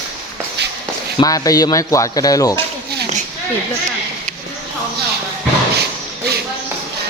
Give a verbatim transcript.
มาไปยืมไม้กวาดก็ได้ลูก